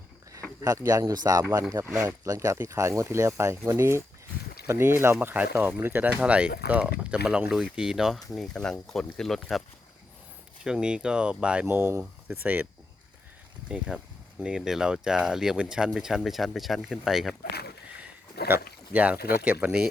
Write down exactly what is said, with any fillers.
พักยางอยู่สามวันครับหลังจากที่ขายงวดที่แล้วไปวันนี้วันนี้เรามาขายต่อไม่รู้จะได้เท่าไหร่ก็จะมาลองดูอีกทีเนาะนี่กำลังขนขึ้นรถครับช่วงนี้ก็บ่ายโมงเศษนี่ครับนี่เดี๋ยวเราจะเรียงเป็นชั้นเป็นชั้นเป็นชั้นเป็นชั้นขึ้นไปครับกับยางที่เราเก็บวันนี้